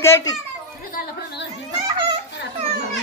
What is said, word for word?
Get it.